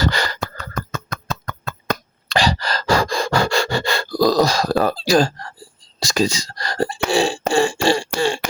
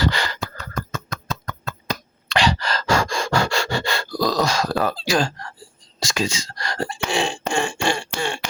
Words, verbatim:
Oh, ja, es geht.